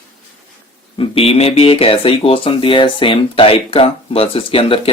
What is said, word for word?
B में भी एक ऐसा ही क्वेश्चन दिया है सेम टाइप का, बस इसके अंदर क्या